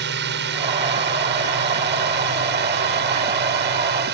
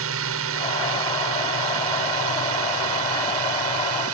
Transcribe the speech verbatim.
(no speech)